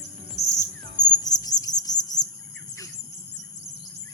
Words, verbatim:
(no speech)